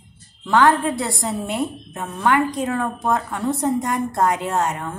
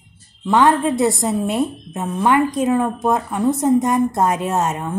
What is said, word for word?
मार्गदर्शन में ब्रह्मांड किरणों पर अनुसंधान कार्य आरंभ